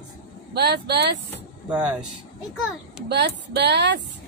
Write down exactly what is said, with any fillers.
बस बस बस बस बस